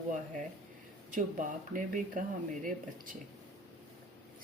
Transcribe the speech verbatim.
हुआ है जो बाप ने भी कहा मेरे बच्चे।